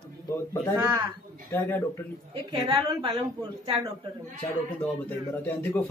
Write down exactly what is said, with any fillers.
तो बताया क्या क्या डॉक्टर ने? एक खेरालोल पालमपुर चार डॉक्टर चार डॉक्टर दवा बताई बराबर।